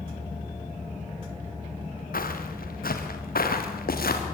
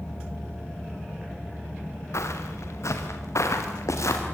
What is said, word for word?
(no speech)